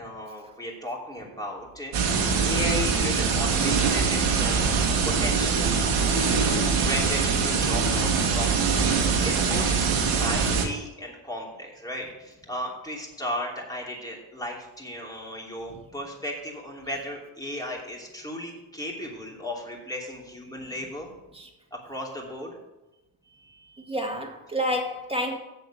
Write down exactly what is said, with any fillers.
uh, we are talking about uh, A I-driven automation and its uh, potential. Brandon is not complex. It's both timely and complex, right? Uh, to start, I did uh, like to know your perspective on whether A I is truly capable of replacing human labor across the board. Yeah, like thank